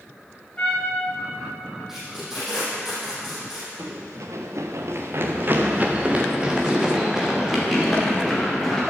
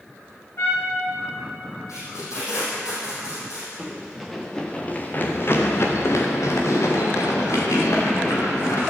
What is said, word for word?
(no speech)